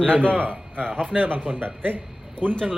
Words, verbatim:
แล้วก็ฮอฟเนอร์บางคนแบบเอ๊ะคุ้นจัง